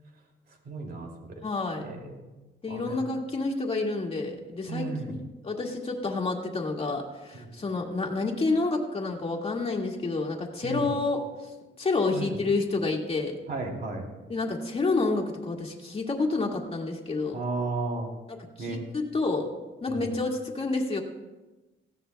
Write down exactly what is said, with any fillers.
すごいな、それ。はい。で、いあ、ろんな楽器の人がいるんで、で、う最近、ん、私ちょっとハマってたのが、うん、その、な、何系の音楽かなんかわかんないんですけど、なんかチェうん、ロ、チェロを弾いてるうん。人がいて、はい、はい。で、なんかチェロの音楽とか私聞いたことなかったんですけど、ああ、なんか聞ね。くと、なんかめっちゃ落うん。ち着くんですよ。